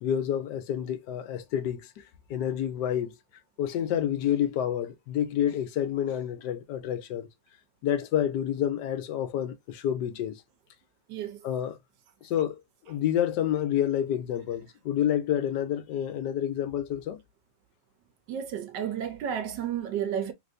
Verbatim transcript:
views of aesthetic- uh, aesthetics, energetic vibes. Oceans are visually powered. They create excitement and attract- attractions. That's why tourism ads often show beaches. Yes. Uh, so these are some real life examples. Would you like to add another uh, another examples also? Yes, yes. I would like to add some real life